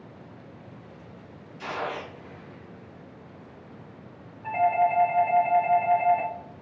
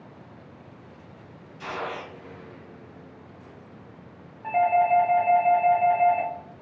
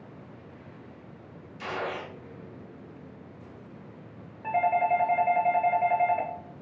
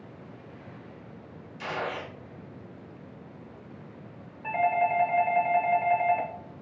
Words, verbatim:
(no speech)